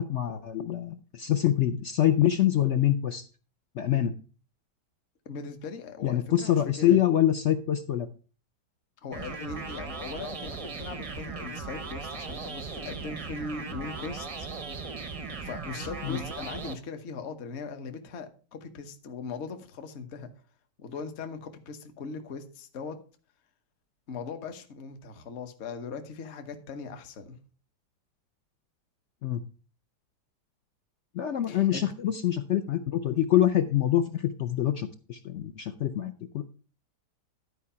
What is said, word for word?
مع الاساسن كريد، السايد ميشنز ولا المين كويست بامانه؟ بالنسبه لي هو يعني الفكره القصه مش في الرئيسيه كده. ولا السايد كويست ولا هو قال لي يعني هو انا بفضل السايد كويست عشان اكون في المين كويست. فالسايد كويست انا عندي مشكله فيها اه لان هي اغلبيتها كوبي بيست، والموضوع ده المفروض خلاص انتهى. موضوع انك تعمل كوبي بيست لكل كويست دوت الموضوع بقاش ممتع خلاص، بقى دلوقتي في حاجات تانية احسن. مم. لا انا انا مش هخت... بص مش هختلف معاك في النقطه دي، كل واحد الموضوع في اخر تفضيلات شخصيه يعني، مش هختلف معاك كل